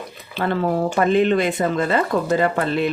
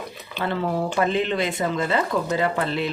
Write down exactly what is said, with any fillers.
మనము పల్లీలు వేసాం కదా, కొబ్బరి పల్లీలు